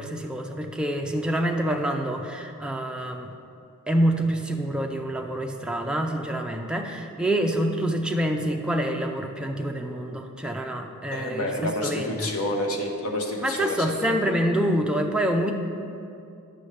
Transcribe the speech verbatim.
qualsiasi cosa, perché sinceramente parlando uh, è molto più sicuro di un lavoro in strada, sinceramente, e soprattutto se ci pensi qual è il lavoro più antico del mondo, cioè raga, eh, beh, il la prostituzione, sì, la prostituzione. Ma questo ha sempre venduto e poi è un